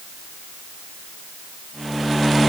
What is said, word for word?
(no speech)